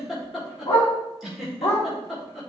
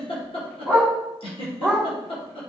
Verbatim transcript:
(no speech)